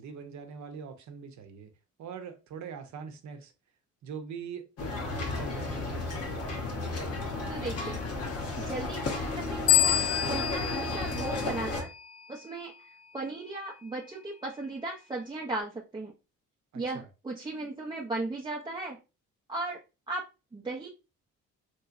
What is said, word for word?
जल्दी बन जाने वाली ऑप्शन भी चाहिए और थोड़े आसान स्नैक्स जो भी देखिए जल्दी बनाकर उसमें पनीर या बच्चों की पसंदीदा सब्जियां डाल सकते हैं। यह अच्छा कुछ ही मिनटों में बन भी जाता है और आप दही